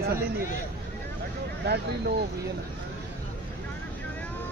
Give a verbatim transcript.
चल ही नहीं रहे, बैटरी लो हो गई है।